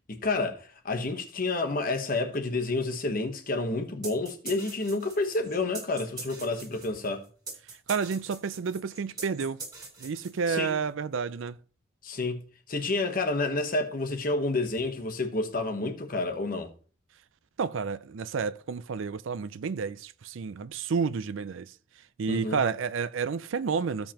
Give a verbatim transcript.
E, cara, a gente tinha uma- essa época de desenhos excelentes que eram muito bons e a gente nunca percebeu, né, cara? Se você for parar assim pra pensar. Cara, a gente só percebeu depois que a gente perdeu. Isso que é Sim, a verdade, né? sim. Você tinha, cara, ne- nessa época você tinha algum desenho que você gostava muito, cara, ou não? Então, cara, nessa época, como eu falei, eu gostava muito de Ben dez. Tipo assim, absurdos de Ben dez. E, cara, Uhum. é- é- era um fenômeno.